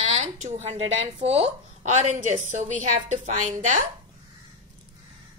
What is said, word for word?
and two hundred four oranges. So we have to find the